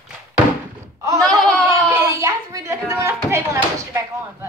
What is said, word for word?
Oh, no! Okay, you have to redo that because no. I went off the table and I pushed it back on. But